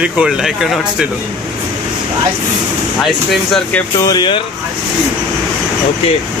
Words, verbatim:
Very cold, I cannot still. Ice cream. Ice creams are kept over here. Ice cream. Okay.